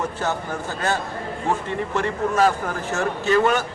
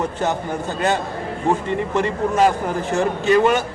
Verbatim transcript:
स्वच्छ असणार, सगळ्या गोष्टींनी परिपूर्ण असणारं शहर केवळ